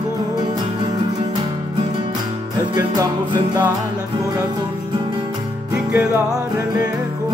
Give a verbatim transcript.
Es que estamos en Dallas, corazón, y quedar lejos.